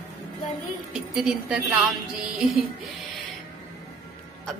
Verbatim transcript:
इतने दिन तक राम जी अब